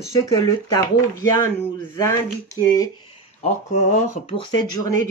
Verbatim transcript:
ce que le tarot vient nous indiquer encore pour cette journée du